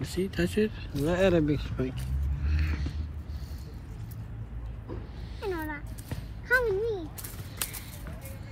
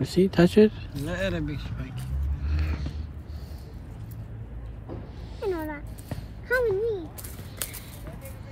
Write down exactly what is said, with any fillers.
You see, touch it. Look at a big spike. I know that. How many?